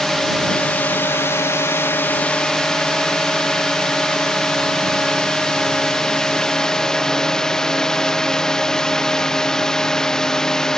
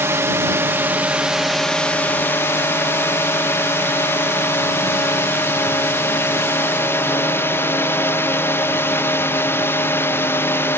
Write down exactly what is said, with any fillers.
(no speech)